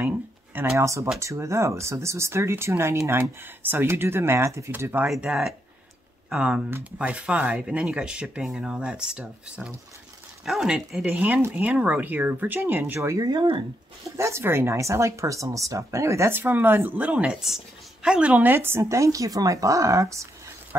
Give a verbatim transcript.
and I also bought two of those. So this was thirty-two ninety-nine. So you do the math if you divide that um, by five, and then you got shipping and all that stuff. So, oh, and it, it hand, hand wrote here, Virginia, enjoy your yarn. That's very nice. I like personal stuff. But anyway, that's from uh, Little Knits. Hi, Little Knits, and thank you for my box.